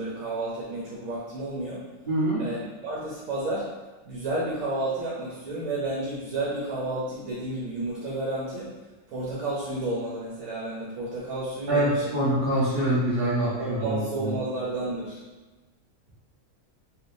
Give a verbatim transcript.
Böyle kahvaltı etmeye çok vaktim olmuyor. Hı hı. Eee, cumartesi, pazar güzel bir kahvaltı yapmak istiyorum ve bence güzel bir kahvaltı dediğim gibi yumurta garanti. Portakal suyu da olmalı mesela bende. Portakal suyu benim Evet, için portakal suyu evet, güzel bir opsiyon olmazsa olabilir. olmazlardandır.